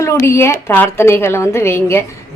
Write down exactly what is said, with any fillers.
உங்களுடைய பிரார்த்தனைகளை வந்து வைங்க.